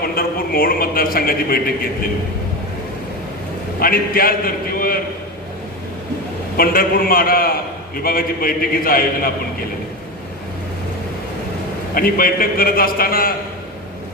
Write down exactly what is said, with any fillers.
पंढरपूर मोहोळ मतदारसंघाची बैठक घेतलेली आणि त्याच धर्तीवर पंढरपूर माढा विभागाची बैठकीचं आयोजन आपण केलेलं आणि बैठक करत असताना